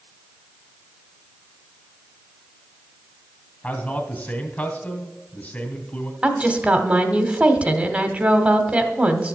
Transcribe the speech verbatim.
Has not the same custom, the same influence? I've just got my new phaeton, and I drove up at once